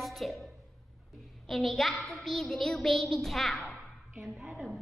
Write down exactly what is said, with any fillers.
too. And he got to be the new baby cow. And pet him.